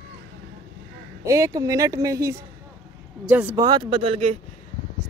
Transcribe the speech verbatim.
एक मिनट में ही जज्बात बदल गए।